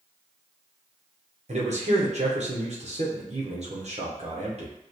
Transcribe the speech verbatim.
And it was here that Jefferson used to sit in the evenings when the shop got empty.